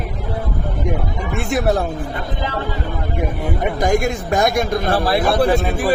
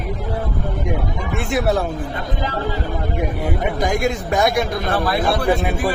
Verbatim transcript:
BGM ఎలా ఉంది? Tiger is back అంటున్నా.